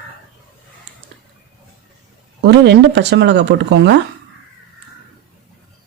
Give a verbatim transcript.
ஒரு ரெண்டு பச்சை மிளகாய் போட்டுக்கோங்க.